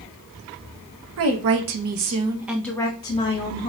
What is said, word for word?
Pray write to me soon and direct to my own home.